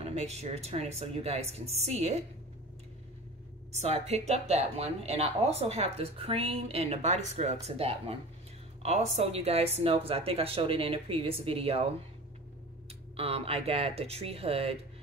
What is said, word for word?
I'm gonna make sure turn it so you guys can see it. So I picked up that one, and I also have the cream and the body scrub to that one. Also, you guys know, because I think I showed it in a previous video, um, I got the Tree Hut